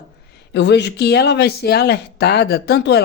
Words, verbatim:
eu vejo que ela vai ser alertada, tanto ela